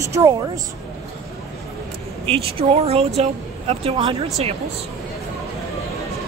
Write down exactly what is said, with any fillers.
Drawers. Each drawer holds up, up to one hundred samples.